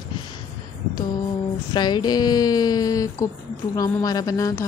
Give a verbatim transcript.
तो फ्राइडे को प्रोग्राम हमारा बना था